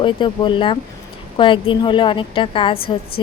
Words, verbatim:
ওই তো বললাম কয়েকদিন হলো অনেকটা কাজ হচ্ছে।